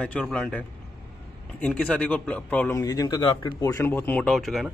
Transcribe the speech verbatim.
Mature plant है, इनकी शादी को प्रॉब्लम नहीं है। जिनका ग्राफ्टेड पोर्शन बहुत मोटा हो चुका है ना,